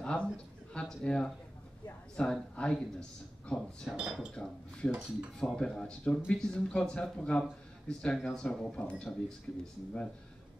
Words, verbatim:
Abend hat er sein eigenes Konzertprogramm für Sie vorbereitet. Und mit diesem Konzertprogramm ist er in ganz Europa unterwegs gewesen, weil